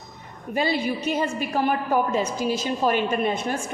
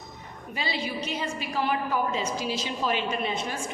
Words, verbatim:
Well, U K has become a top destination for international students.